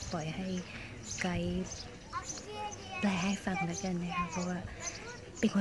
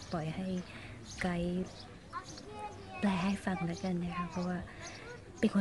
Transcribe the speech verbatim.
ปล่อยให้ไกด์แปลให้ฟังแล้วกันนะคะเพราะว่าเป็นคน